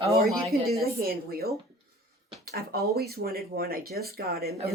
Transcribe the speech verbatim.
Oh, or you can goodness. do the hand wheel. I've always wanted one. I just got him. Okay.